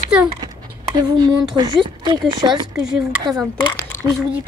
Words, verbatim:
Je vous montre juste quelque chose que je vais vous présenter, mais je vous dis